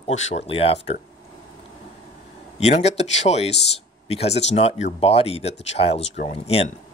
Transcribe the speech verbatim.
or shortly after. You don't get the choice because it's not your body that the child is growing in.